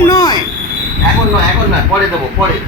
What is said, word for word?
নয় এখন নয় এখন নয় পরে দেবো পরে